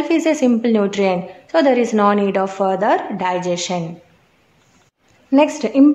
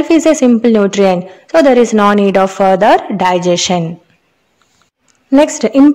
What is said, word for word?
is a simple nutrient, so there is no need of further digestion. Next,